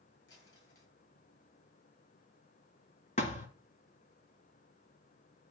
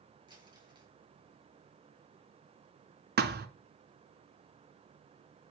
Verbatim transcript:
(no speech)